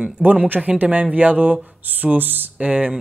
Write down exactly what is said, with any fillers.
Bueno, mucha gente me ha enviado sus, eh,